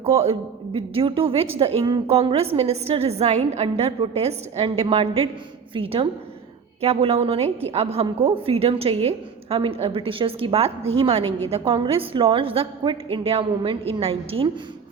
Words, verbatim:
due to which the Congress minister resigned under protest and demanded freedom. क्या बोला उन्होंने कि अब हमको फ्रीडम चाहिए, हम इन ब्रिटिशर्स की बात नहीं मानेंगे. The Congress launch the quit India movement in nineteen